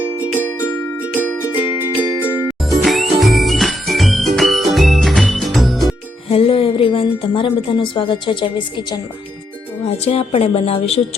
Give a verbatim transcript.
Hello everyone, તમારા બધાનું સ્વાગત છે ચેવીસ કિચનમાં. તો આજે આપણે બનાવીશું